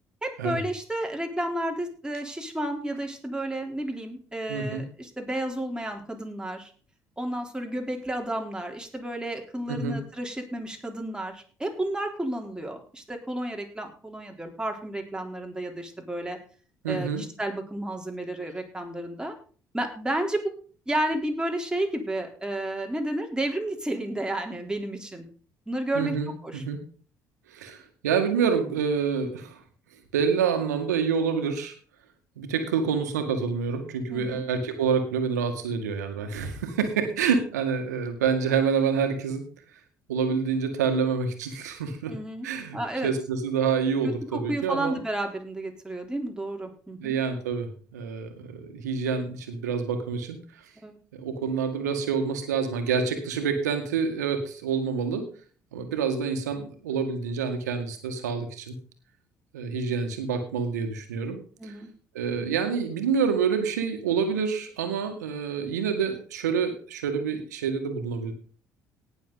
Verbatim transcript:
Hep böyle, Evet. işte, reklamlarda, eee, şişman ya da, işte, böyle, ne bileyim, Hı hı. eee, işte, beyaz olmayan kadınlar, ondan sonra göbekli adamlar, işte, böyle, Hı kıllarını hı. tıraş etmemiş kadınlar, hep bunlar kullanılıyor. İşte, kolonya reklam kolonya diyorum, parfüm reklamlarında ya da, işte, böyle, Hı eee, hı. kişisel bakım malzemeleri reklamlarında. Be bence bu, yani, bir, böyle, şey gibi, eee, ne denir? Devrim niteliğinde, yani, benim için. Bunları Hı görmek hı. çok Hı hoş. hı. Ya, bilmiyorum, eee, belli anlamda iyi olabilir. Bir tek kıl konusuna katılmıyorum. Hı Çünkü bir hı. erkek olarak bile beni rahatsız ediyor yani ben. Hani, eee, bence hemen hemen herkesin olabildiğince terlememek için Hı hı. A, evet. kesmesi daha iyi olur Kötü tabii kokuyu ki falan da ama beraberinde getiriyor, değil mi? Doğru. Hı e, hı. yani tabii, eee, hijyen için, biraz bakım için, Evet. eee, o konularda biraz şey olması lazım. Hani, gerçek dışı beklenti evet, olmamalı ama biraz da insan olabildiğince, hani, kendisi de sağlık için, eee, hijyen için bakmalı diye düşünüyorum. Hı hı. Eee, yani, bilmiyorum, öyle bir şey olabilir ama, eee, yine de şöyle şöyle bir şeyde de bulunabilir